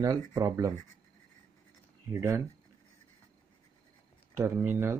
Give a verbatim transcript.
terminal problem. Hidden terminal